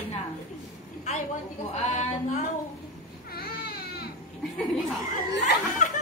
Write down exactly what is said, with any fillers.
Na. Ay, wanti ka sa